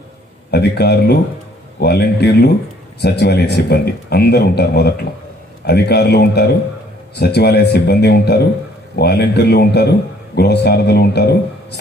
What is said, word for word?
అధికారులు, వాలంటీర్లు, సచివాలయ సిబ్బంది అందరూ ఉంటారు. మొదట్లో అధికారులు ఉంటారు, సచివాలయ సిబ్బంది ఉంటారు, వాలంటీర్లు ఉంటారు, గృహ సారథులు ఉంటారు,